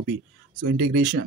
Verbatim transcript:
P. So integration